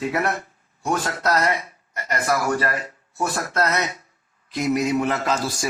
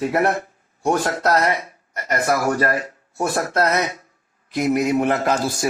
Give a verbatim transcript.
ठीक है ना। हो सकता है ऐसा हो जाए, हो सकता है कि मेरी मुलाकात उससे